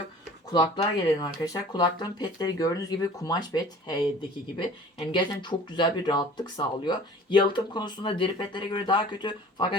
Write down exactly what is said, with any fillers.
Kulaklığa gelelim arkadaşlar. Kulaklığın petleri gördüğünüz gibi kumaş pet. H'deki gibi. Yani gerçekten çok güzel bir rahatlık sağlıyor. Yalıtım konusunda deri petlere göre daha kötü. Fakat